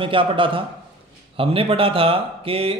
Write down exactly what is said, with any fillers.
में क्या पढ़ा था? हमने पढ़ा था कि